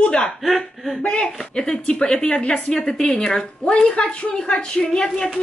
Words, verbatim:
Куда? Это типа, это я для Светы тренера. Ой, не хочу, не хочу. Нет, нет, нет.